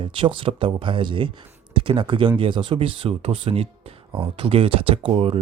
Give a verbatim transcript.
치욕스럽다고 봐야지. 특히나 그 경기에서 수비수 도슨이 어, 두 개의 자책골을